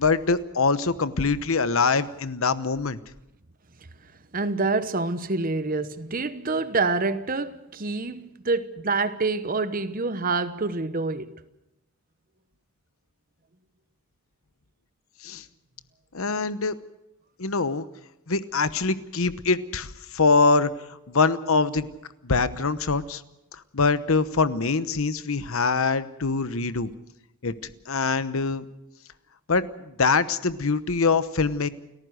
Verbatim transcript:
but also completely alive in the moment. And that sounds hilarious. Did the director keep the, that take or did you have to redo it? And uh, you know, we actually keep it for one of the background shots, but uh, for main scenes we had to redo it. And uh, but that's the beauty of filmmaking.